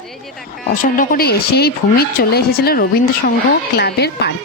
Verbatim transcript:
অশোকনগরে এসেই ভূমির চলে এসেছিল রবীন্দ্র সংঘ ক্লাবের পার্ক।